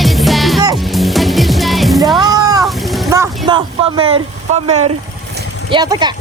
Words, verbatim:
Ля! На, на, помер, помер. Я така.